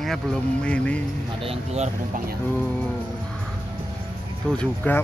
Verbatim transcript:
Belum ini. Ada yang keluar penumpangnya. Tuh, tuh juga